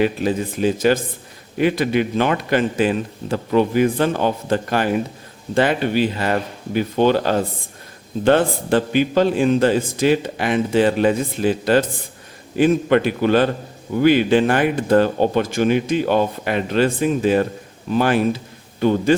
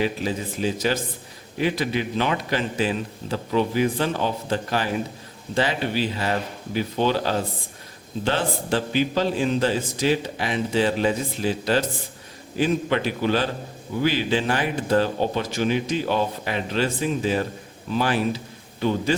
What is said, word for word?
state legislatures, it did not contain the provision of the kind that we have before us. Thus, the people in the state and their legislators in particular, we denied the opportunity of addressing their mind to this